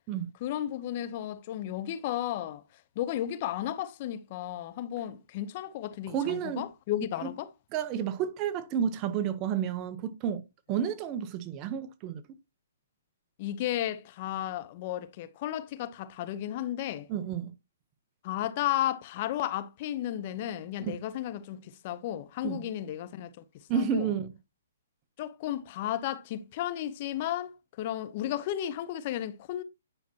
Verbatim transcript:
응. 그런 부분에서 좀 여기가, 너가 여기도 안 와봤으니까 한번 괜찮을 것 같은데, 이 거기는, 장소가? 여기 나라가? 그러니까 이게 막 호텔 같은 거 잡으려고 하면 보통 어느 정도 수준이야? 한국 돈으로? 이게 다 뭐 이렇게 퀄리티가 다 다르긴 한데, 응, 응, 바다 바로 앞에 있는 데는 그냥 응, 내가 생각이 좀 비싸고, 응, 한국인인 내가 생각이 좀 비싸고, 응, 조금 바다 뒤편이지만, 그런 우리가 흔히 한국에서 얘기하는